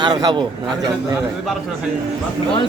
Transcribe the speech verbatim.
আর খাবো